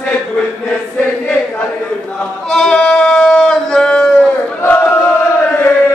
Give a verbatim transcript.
والناس اللي قالوا